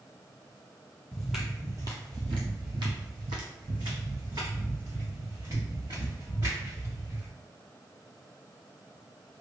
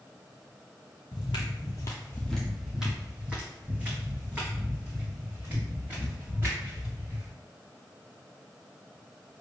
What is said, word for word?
(no speech)